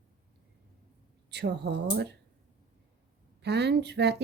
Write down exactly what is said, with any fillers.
چهار، پنج و